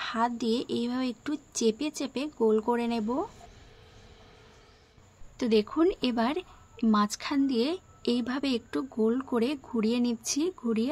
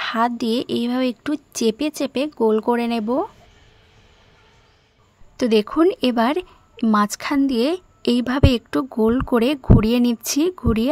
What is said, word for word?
হাত দিয়ে এইভাবে একটু চেপে চেপে গোল করে নেব। তো দেখুন এবার মাঝখান দিয়ে এইভাবে একটু গোল করে ঘুরিয়ে নিচ্ছি, ঘুরিয়ে